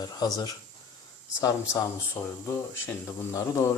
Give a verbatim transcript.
Hazır. Sarımsağımız soyuldu. Şimdi bunları doğrayalım.